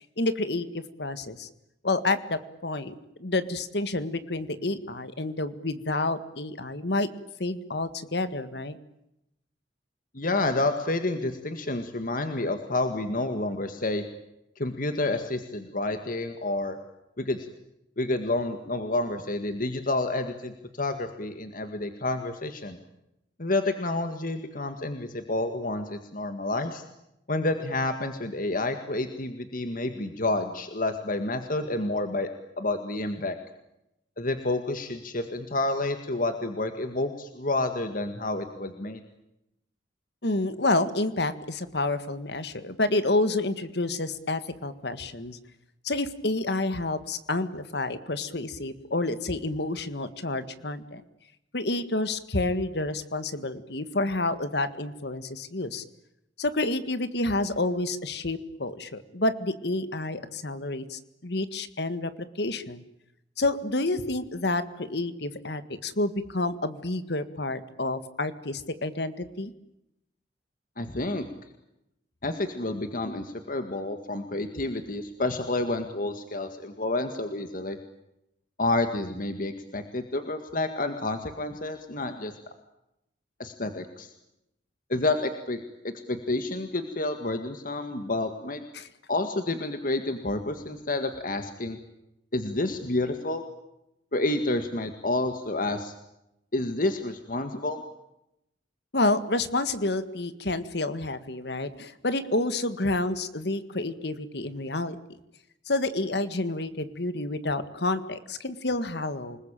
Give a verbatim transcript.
in the creative process. Well, at that point, the distinction between the A I and the without A I might fade altogether, right? Yeah, that fading distinctions remind me of how we no longer say computer assisted writing or we could we could long, no longer say the digital edited photography in everyday conversation. The technology becomes invisible once it's normalized. When that happens with A I, creativity may be judged less by method and more by about the impact. The focus should shift entirely to what the work evokes rather than how it was made. Mm, well, impact is a powerful measure, but it also introduces ethical questions. So, if A I helps amplify persuasive or, let's say, emotional charge content, creators carry the responsibility for how that influence is used. So, creativity has always shaped culture, but the A I accelerates reach and replication. So, do you think that creative ethics will become a bigger part of artistic identity? I think ethics will become inseparable from creativity, especially when tool skills influence so easily. Artists may be expected to reflect on consequences, not just aesthetics. That expe- expectation could feel burdensome, but might also deepen the creative purpose instead of asking, is this beautiful? Creators might also ask, is this responsible? Well, responsibility can feel heavy, right? But it also grounds the creativity in reality. So the A I generated beauty without context can feel hollow.